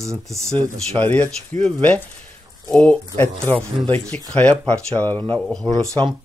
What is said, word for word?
sızıntısı dışarıya çıkıyor ve o etrafındaki kaya parçalarına, o horasan